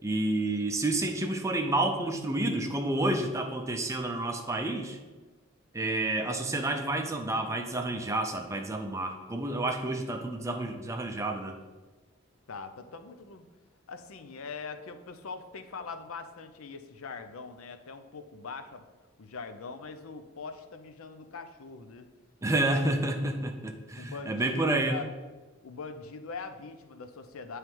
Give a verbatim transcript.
E se os incentivos forem mal construídos, como hoje está acontecendo no nosso país, é, a sociedade vai desandar, vai desarranjar, sabe? Vai desarrumar. Como eu acho que hoje está tudo desarranjado, né? Tá, tá, tá muito... Assim, é que o pessoal tem falado bastante aí, esse jargão, né? Até um pouco baixo o jargão, mas o poste tá mijando no cachorro, né? É, é bem por aí. É, o bandido é a vítima da sociedade.